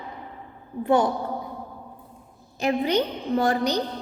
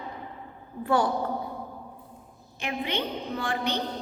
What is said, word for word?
walk. Every morning